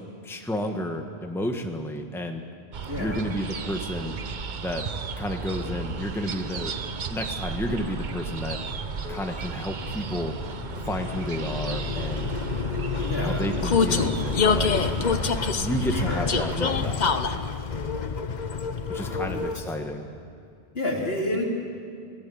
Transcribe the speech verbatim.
stronger emotionally, and yeah. you're going to be the person that kind of goes in. You're going to be the next time. You're going to be the person that kind of can help people find who they are and how they can. You get to have that, which is kind of exciting. Yeah. It, it,